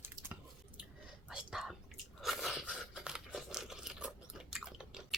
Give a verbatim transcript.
맛있다.